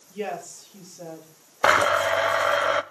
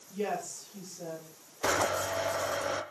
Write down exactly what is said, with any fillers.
"Yes," he said.